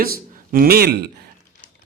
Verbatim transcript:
is male.